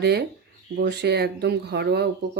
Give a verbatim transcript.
বসে একদম ঘরোয়া উপকরণ